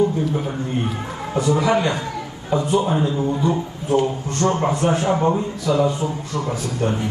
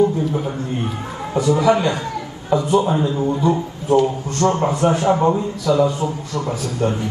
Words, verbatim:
بيحلي أسبحان الله الضوء أين الوضوء ضوء خشوع بعض شعبوي ثلاث خشوع بعض